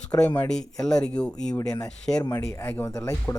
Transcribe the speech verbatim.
subscribe ಮಾಡಿ, ಎಲ್ಲರಿಗೂ ಈ ವಿಡಿಯೋನ ಶೇರ್ ಮಾಡಿ, ಹಾಗೆ ಒಂದು ಲೈಕ್ ಕೊಡೋದು